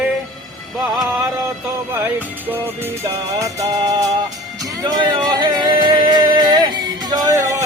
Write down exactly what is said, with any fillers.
ভারত ভাগ্য বিধাতা জয় হে জয়।